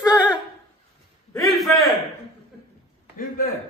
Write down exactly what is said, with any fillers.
Fait. Il fait. Il fait.